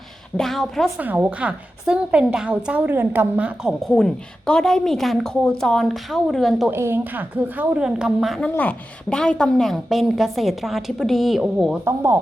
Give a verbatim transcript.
ดาวพระเสาร์ค่ะซึ่งเป็นดาวเจ้าเรือนกัมมะของคุณก็ได้มีการโคจรเข้าเรือนตัวเองค่ะคือเข้าเรือนกัมมะนั่นแหละได้ตำแหน่งเป็นเกษตราธิบดีโอ้โหต้องบอก